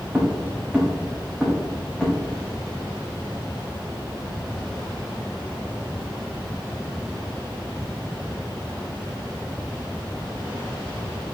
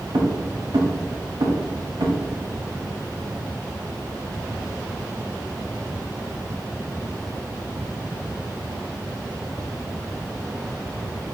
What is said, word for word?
(no speech)